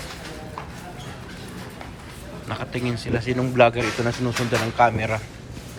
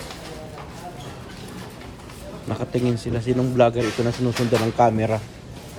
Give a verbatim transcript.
Nakatingin sila. Sinong vlogger ito na sinusundan ng camera?